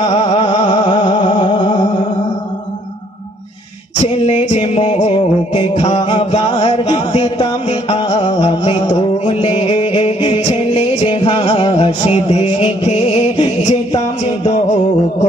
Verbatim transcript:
ছেলের মুখে খাবার দিতাম আমি তোলে, ছেলের হাসি দেখে যেতাম দোক